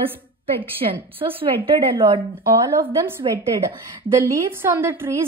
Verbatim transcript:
Perspection. So sweated a lot. All of them sweated. The leaves on the trees